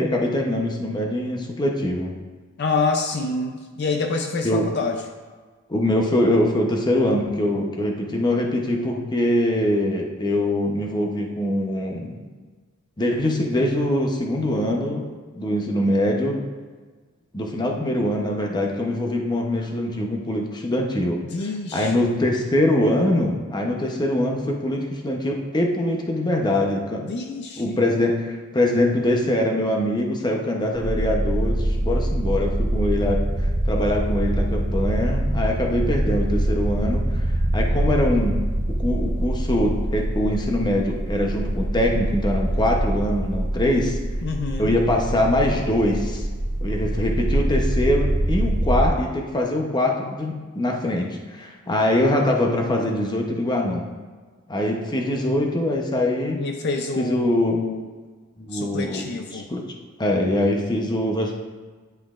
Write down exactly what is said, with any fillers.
acabei terminando o ensino médio em supletivo. Ah, sim. E aí depois você fez Eu, faculdade. o meu foi, eu- foi o terceiro ano que eu, que eu repeti, mas eu repeti porque eu me envolvi com. Desde, o se- desde o segundo ano do ensino médio, do final do primeiro ano, na verdade, que eu me envolvi com o movimento estudantil, com político estudantil. Aí Vixe, no terceiro ano, aí no terceiro ano foi político estudantil e política de verdade. vixe. O presidente, o presidente do D C era meu amigo, saiu candidato a vereador, eu disse, bora se embora. Eu fui com ele a trabalhar com ele na campanha, aí acabei perdendo o terceiro ano. Aí como era um, o, cu- o curso, eh, o ensino médio era junto com o técnico, então eram quatro anos, não três, eu ia Uhum. passar mais dois. Eu ia repetir o terceiro e o quarto, e ter que fazer o quarto de- na frente. Aí eu já estava para fazer dezoito, eu digo, ah, não. Aí fiz dezoito, aí E saí, fez fiz o o, o supletivo. é, e aí fiz o